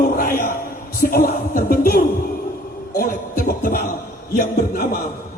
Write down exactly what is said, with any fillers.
raya seolah terbentur oleh tembok tebal yang bernama